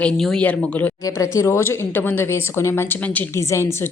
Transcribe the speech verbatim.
new year ముగ్గులు ప్రతిరోజు ఇంటి ముందు వేసుకునే మంచి మంచి డిజైన్స్